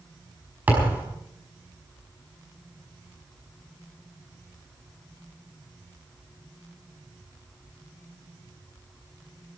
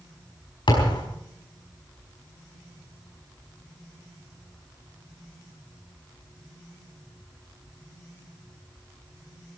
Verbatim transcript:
(no speech)